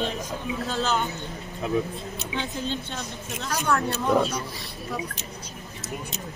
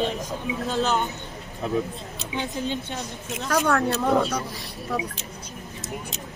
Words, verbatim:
الحمد لله. حبيبتي ما سلمتش على الدكتور. طبعا يا ماما طبعا.